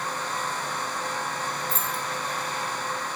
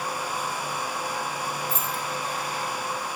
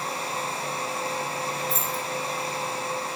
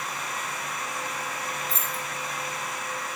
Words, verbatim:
(no speech)